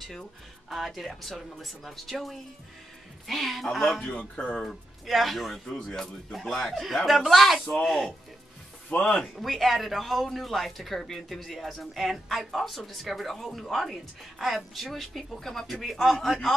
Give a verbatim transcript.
too. I uh, did an episode of Melissa Loves Joey. And, I loved um, you and Curb. Yeah. Your enthusiasm. The blacks. That the was blacks. so funny. We added a whole new life to Curb Your Enthusiasm. And I also discovered a whole new audience. I have Jewish people come up to me all, all